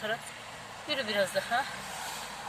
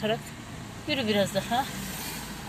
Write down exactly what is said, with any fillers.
Yürü biraz daha.